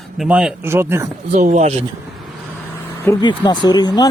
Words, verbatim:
немає жодних зауважень. Пробіг у нас оригінальний.